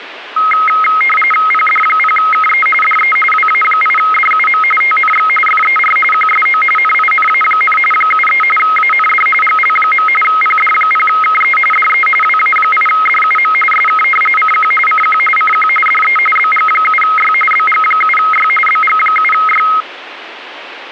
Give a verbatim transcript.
(no speech)